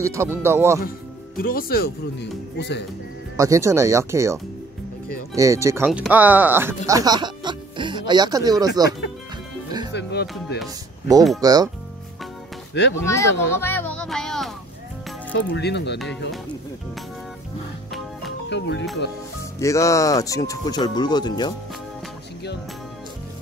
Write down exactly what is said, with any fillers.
여기 다 문다. 와. 들어갔어요, 프로님. 옷에. 아, 괜찮아요. 약해요. 약해요? 예, 제 강, 아, 아, 아, 아 약한데 물었어. 너무 센 거 같은데요. 먹어볼까요? 네? 먹는다고요? 먹어봐요, 먹어봐요. 혀 물리는 거 아니에요, 혀? 혀 물릴 것 같아. 얘가 지금 자꾸 절 물거든요. 신기한